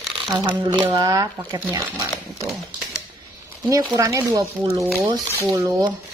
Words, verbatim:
Alhamdulillah paketnya aman tuh. Ini ukurannya dua puluh, sepuluh,